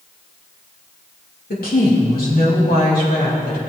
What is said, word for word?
The king was no wise rabbit,